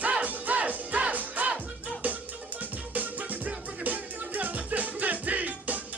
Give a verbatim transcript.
(no speech)